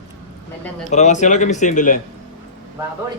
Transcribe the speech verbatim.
പ്രവാസികളൊക്കെ miss ചെയ്യണ്ടല്ലേ?